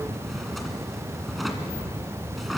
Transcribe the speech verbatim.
(no speech)